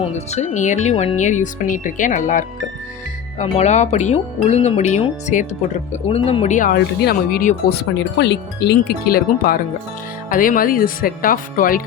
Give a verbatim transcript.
வந்துச்சு. Nearly one year use பண்ணிகிட்ருக்கேன். நல்லாயிருக்கு. மிளகாப்பொடியும் உளுந்தம்பொடியும் சேர்த்து போட்டிருக்கு. உளுந்தம்பொடி ஆல்ரெடி நம்ம வீடியோ போஸ்ட் பண்ணியிருக்கோம். லிங்க் லிங்க்கு கீழே இருக்கும் பாருங்கள். அதே மாதிரி இது செட் ஆஃப் டுவெல்